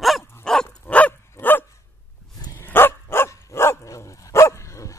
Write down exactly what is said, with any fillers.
(no speech)